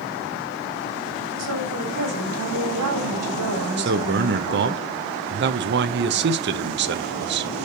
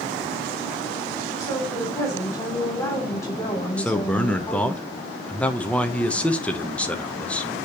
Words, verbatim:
So Bernard thought that was why he assisted in the settlements.